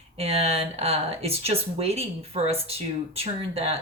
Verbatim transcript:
And uh, it's just waiting for us to turn that